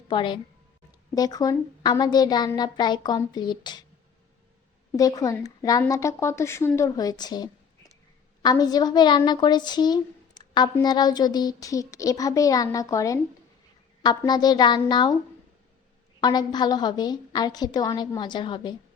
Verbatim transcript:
পড়ে। দেখুন আমাদের রান্না প্রায় কমপ্লিট। দেখুন রান্নাটা কত সুন্দর হয়েছে। আমি যেভাবে রান্না করেছি আপনারাও যদি ঠিক এভাবেই রান্না করেন আপনাদের রান্নাও অনেক ভালো হবে আর খেতে অনেক মজার হবে।